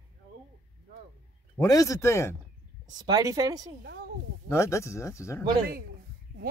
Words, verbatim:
No, no. What is it then? Spidey Fantasy? No. No, that's his, that's his internet. What is it?